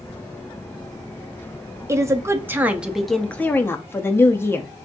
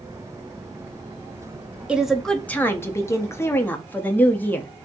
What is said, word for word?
It is a good time to begin clearing up for the new year.